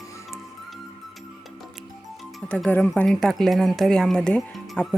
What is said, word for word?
आता गरम पाणी टाकल्यानंतर यामध्ये आपण